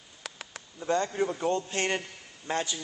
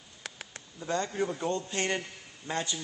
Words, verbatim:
In the back, we do have a gold painted matching